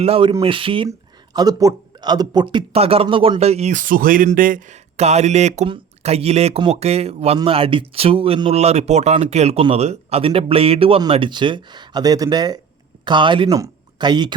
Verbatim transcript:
അല്ല ഒരു മെഷീൻ അത് പൊ അത് പൊട്ടിത്തകർന്നുകൊണ്ട് ഈ സുഹൈലിൻ്റെ കാലിലേക്കും കയ്യിലേക്കുമൊക്കെ വന്ന് അടിച്ചു എന്നുള്ള റിപ്പോർട്ടാണ് കേൾക്കുന്നത്. അതിൻ്റെ ബ്ലേഡ് വന്നടിച്ച് അദ്ദേഹത്തിൻ്റെ കാലിനും കൈക്കും